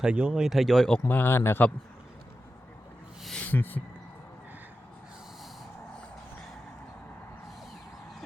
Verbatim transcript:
ทยอยทยอยออกมานะครับ